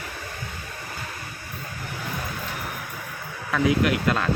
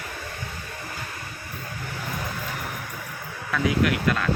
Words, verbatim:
อันนี้ก็อีกตลาด